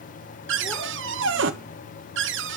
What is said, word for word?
(no speech)